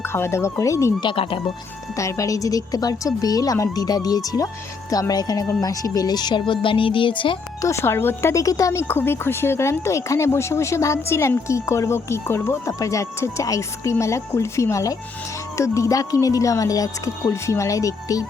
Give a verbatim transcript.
খাওয়া দাওয়া করেই দিনটা কাটাবো। তো তারপরে এই যে দেখতে পাচ্ছ বেল আমার দিদা দিয়েছিল, তো আমরা এখানে এখন মাসি বেলের শরবত বানিয়ে দিয়েছে। তো শরবতটা দেখে তো আমি খুবই খুশি হয়ে গেলাম। তো এখানে বসে বসে ভাবছিলাম কি করব কি করব। তারপর যাচ্ছে হচ্ছে আইসক্রিম মালা কুলফি মালাই। তো দিদা কিনে দিল আমাদের আজকে কুলফি মালাই, দেখতেই